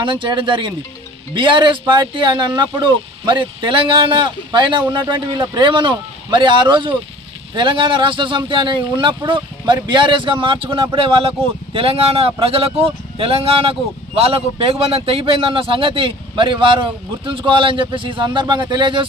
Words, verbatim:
స్నానం చేయడం జరిగింది. బీఆర్ఎస్ పార్టీ అని అన్నప్పుడు మరి తెలంగాణ పైన ఉన్నటువంటి వీళ్ళ ప్రేమను మరి ఆ రోజు తెలంగాణ రాష్ట్ర సమితి అని ఉన్నప్పుడు మరి బీఆర్ఎస్గా మార్చుకున్నప్పుడే వాళ్లకు తెలంగాణ ప్రజలకు తెలంగాణకు వాళ్లకు పేగుబంధం తెగిపోయిందన్న సంగతి మరి వారు గుర్తుంచుకోవాలని చెప్పేసి ఈ సందర్భంగా తెలియజేస్తూ